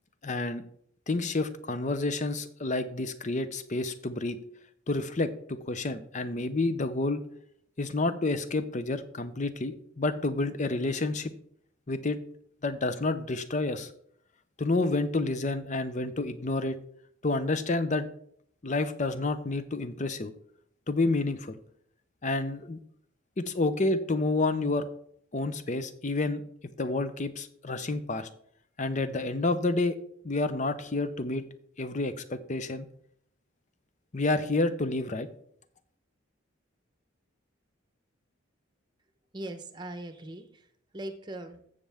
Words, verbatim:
And things shift. Conversations like this create space to breathe, to reflect, to question, and maybe the goal is not to escape pressure completely, but to build a relationship with it that does not destroy us, to know when to listen and when to ignore it, to understand that life does not need to impress you to be meaningful, and it's okay to move on your own space even if the world keeps rushing past. And at the end of the day, we are not here to meet every expectation, we are here to live, right? Yes, I agree. Like, uh,